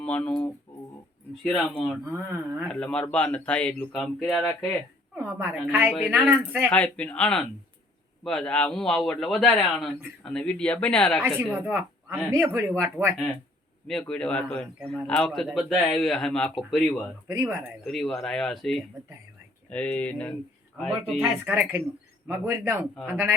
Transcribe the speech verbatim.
માનું શિરામણ એટલે મારા બા ને થાય એટલું કામ કર્યા રાખે, ખાઈ પીને આનંદ. બસ આ હું આવું એટલે વધારે આનંદ અને વિડિયા બન્યા રાખે. મેં કોઈ વાત હોય આ વખતે બધા આવ્યા, એમાં આખો પરિવાર પરિવાર પરિવાર આવ્યા છે.